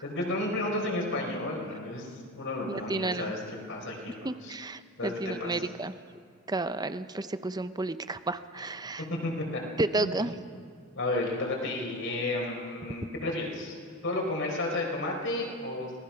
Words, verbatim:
Pues que están muy notas en español, es puro latino, ya sabes qué pasa aquí, ¿no? Entonces, ¿qué pasa? Latinoamérica, cabal, persecución política, va, te toca. A ver, te toca a ti. Eh, ¿Qué prefieres? ¿Solo comer salsa de tomate o